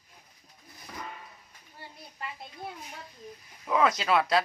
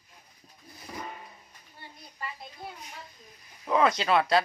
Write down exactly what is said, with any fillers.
โอ้คิดฮอดจัด